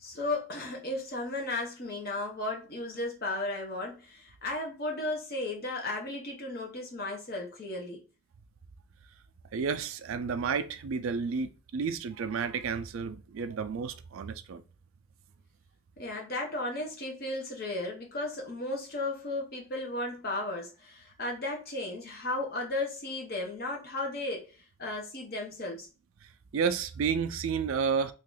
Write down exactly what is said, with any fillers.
So, if someone asked me now what useless power I want, I would uh, say the ability to notice myself clearly. Yes, and the might be the le- least dramatic answer, yet the most honest one. Yeah, that honesty feels rare because most of uh, people want powers uh, that change how others see them, not how they uh, see themselves. Yes, being seen uh,